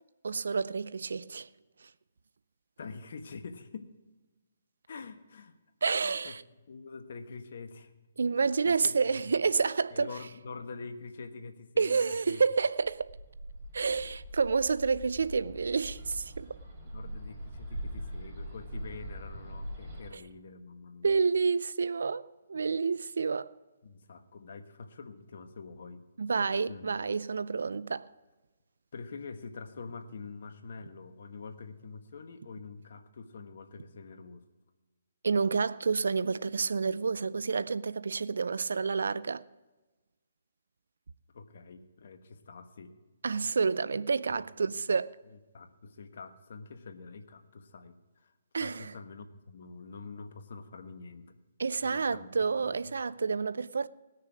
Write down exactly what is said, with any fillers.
O solo tra i criceti? Tra i criceti. Tra i criceti. Immagina essere esatto. Lord, Lord dei criceti che ti segue. Famoso tra i criceti è bellissimo. Lord dei criceti che ti segue, poi ti venerano, no? Che, che ridere, mamma mia. Bellissimo, bellissimo. Un sacco, dai, ti faccio l'ultima se vuoi. Vai, Mm. vai, sono pronta. Preferiresti trasformarti in un marshmallow ogni volta che ti emozioni o in un cactus ogni volta che sei nervoso? In un cactus ogni volta che sono nervosa, così la gente capisce che devono stare alla larga. Ok, eh, ci sta, sì. Assolutamente i cactus. Il cactus, il cactus, anche scegliere il cactus, sai. I cactus almeno possono- non, non possono farmi niente. Onestamente, Esatto, esatto, devono per forza